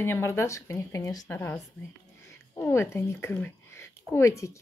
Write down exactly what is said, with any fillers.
У меня мордашек, у них, конечно, разные. О, это они крылья. Котики.